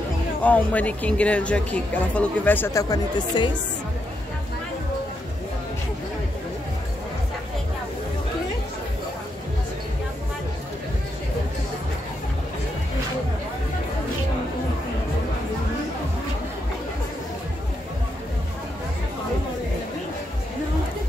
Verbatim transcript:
Ó, um manequim grande aqui. Ela falou que veste até quarenta e seis.